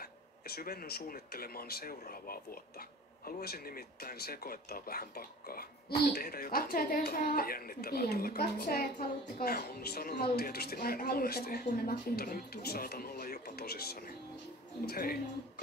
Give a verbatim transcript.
ja syvennyn suunnittelemaan seuraavaa vuotta. Haluaisin nimittäin sekoittaa vähän pakkaa ja tehdä jotain uutta ja jännittävää tällä kaudella. On sanonut tietysti näin monesti, mutta nyt saatan olla jopa tosissani. Mut hei.